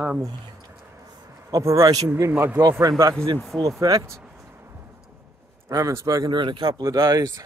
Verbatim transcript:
Um, Operation Win My Girlfriend Back is in full effect. I haven't spoken to her in a couple of days.